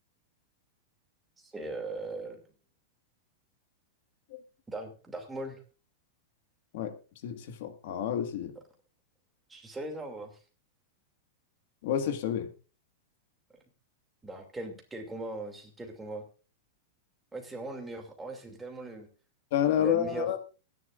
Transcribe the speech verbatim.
C'est euh, Dark, Dark Maul. Ouais, c'est c'est fort. Ah, là, c'est... Tu savais ça ou pas? Ouais, ça, je savais. Dans quel, quel combat aussi? Quel combat? Ouais, c'est vraiment le meilleur. En vrai, c'est tellement le, le meilleur.